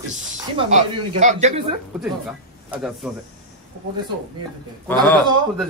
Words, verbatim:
今見えるように逆にする？こっちですか？あ、じゃあすいません。ここでそう見えてて。これどうぞ。